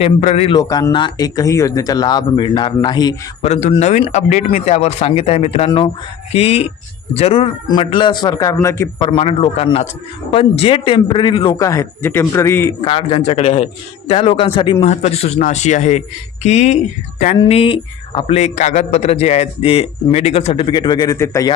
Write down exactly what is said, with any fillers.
Temporary लोकांना एकही योजनेचा लाभ मिळणार नाही। परंतु नवीन अपडेट मी त्यावर सांगित आहे मित्रांनो की जरूर म्हटलं सरकारनं की परमानंट लोकांनाच, पण जे टेम्पररी लोक आहेत, जे टेम्पररी कार्ड ज्यांच्याकडे आहे त्या लोकांसाठी महत्त्वाची सूचना अशी आहे की त्यांनी आपले कागदपत्र जे आहेत ते मेडिकल सर्टिफिकेट वगैरे ते तयार